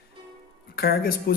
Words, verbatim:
cargas positivas